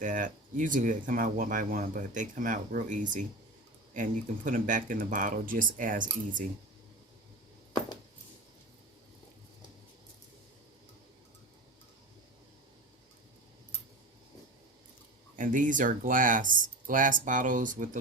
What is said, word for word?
that usually they come out one by one, but they come out real easy. And you can put them back in the bottle just as easy. And these are glass, glass bottles with the